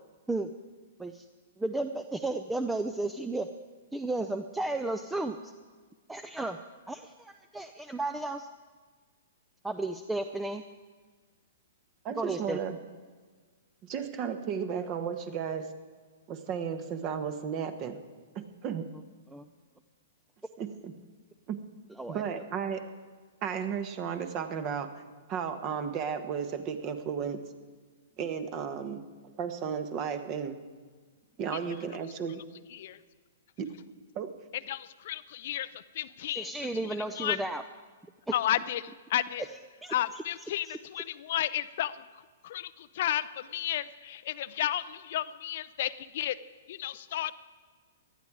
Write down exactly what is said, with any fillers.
Hmm. But sh- but that, ba- that baby said she get she getting some tailor suits. I ain't heard that. Anybody else? I believe Stephanie. I Go just ahead, want Stephanie. to just kind of piggyback on what you guys were saying since I was napping. But I I heard Sharonda talking about how um, dad was a big influence in um, her son's life, and you know you can actually. Oh. In those critical years of fifteen she didn't even know she was out. Oh, I didn't. I didn't. Uh, fifteen to twenty-one is something critical time for men. And if y'all knew young men that can get, you know, start